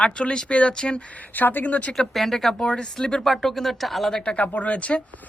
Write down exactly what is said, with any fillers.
আটচল্লিশ পেয়ে যাচ্ছেন। সাথে কিন্তু হচ্ছে একটা প্যান্টের কাপড়, স্লিপের পার্টটাও কিন্তু একটা আলাদা একটা কাপড় রয়েছে।